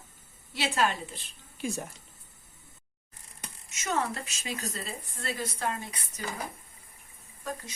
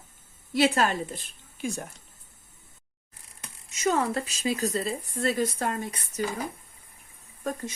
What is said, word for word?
yeterlidir. Güzel. Şu anda pişmek üzere. Size göstermek istiyorum. Bakın